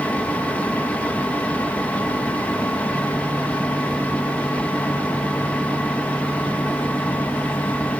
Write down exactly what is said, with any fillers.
(no speech)